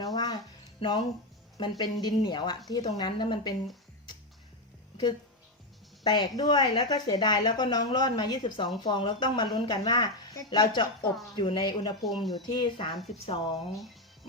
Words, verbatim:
แล้วว่าน้องมันเป็นดินเหนียวอะที่ตรงนั้นแล้วมันเป็นคือแตกด้วยแล้วก็เสียดายแล้วก็น้องร่อนมายี่สิบสองฟองแล้วต้องมาลุ้นกันว่าเราจะอบอยู่ในอุณหภูมิอยู่ที่สามสิบสอง